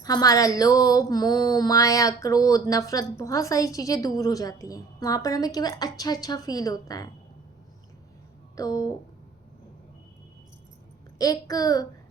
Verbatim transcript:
हमारा लोभ, मोह, माया, क्रोध, नफरत, बहुत सारी चीज़ें दूर हो जाती हैं। वहाँ पर हमें केवल अच्छा अच्छा फील होता है। तो एक